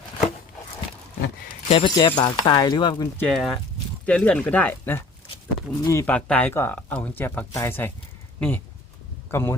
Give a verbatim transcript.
ใช้ประแจปากตายหรือว่ากุญแจแจเลื่อนก็ได้นะผมมีปากตายก็เอากุญแจปากตายใส่นี่ก็หมุน